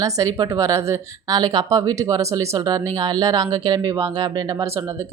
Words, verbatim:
எல்லாம் சரிப்பட்டு வராது, நாளைக்கு அப்பா வீட்டுக்கு வர சொல்லி சொல்கிறார், நீங்கள் எல்லோரும் அங்கே கிளம்பி வாங்க அப்படின்ற மாதிரி சொன்னதுக்கு